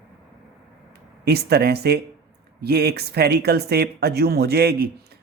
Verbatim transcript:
इस तरह से ये एक स्फेरिकल शेप अज्यूम हो जाएगी